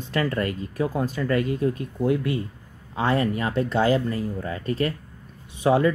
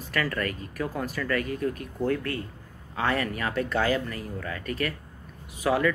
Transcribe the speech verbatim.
Constant रहेगी। क्यों constant रहेगी? क्योंकि कोई भी आयन यहाँ पे गायब नहीं हो रहा है, ठीक है। सॉलिड